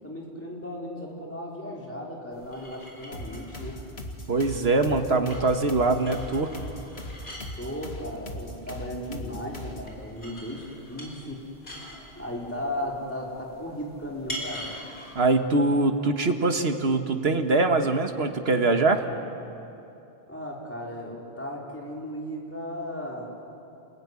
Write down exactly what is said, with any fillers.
Também tô querendo dar uma organizada pra dar uma viajada, cara, na mente, né? Pois é, mano, tá muito asilado, né, tu? Tô, cara, tô trabalhando demais, cara, eu me deixo isso. Aí tá, tá, tá corrido pra mim, cara. Aí tu, tu tipo assim, tu, tu tem ideia mais ou menos pra onde tu quer viajar? Ah, cara, eu tava querendo ir pra...